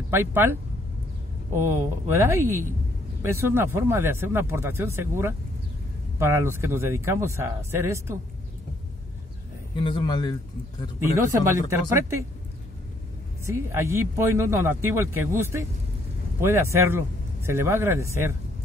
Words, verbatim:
PayPal, o, ¿verdad? Y es una forma de hacer una aportación segura para los que nos dedicamos a hacer esto. Y no se malinterprete. Y no se malinterprete. Sí, allí pone un donativo, el que guste puede hacerlo, se le va a agradecer.